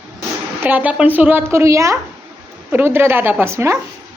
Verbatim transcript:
तर आता आपण सुरुवात करूया रुद्रदादापासून. हां